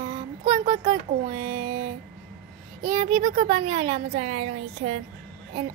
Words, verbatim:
Quack, quack, quack, quack. Yeah, people could buy me a Amazon. I don't care. And